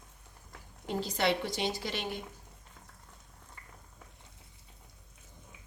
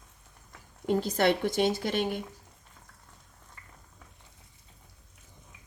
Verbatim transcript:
इनकी साइड को चेंज करेंगे।